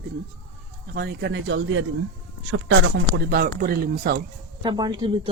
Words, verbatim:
দিন এখন এখানে জল দিয়ে দিন সবটা রকম করে ভরে লিম চাউল একটা বালতির ভিতর